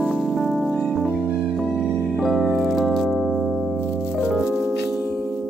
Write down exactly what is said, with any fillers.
(no speech)